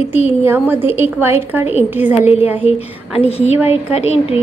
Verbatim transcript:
तीन यामध्ये एक वाईल्ड कार्ड एंट्री झालेली आहे आणि ही वाईल्ड कार्ड एंट्री